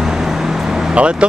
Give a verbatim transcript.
Ale to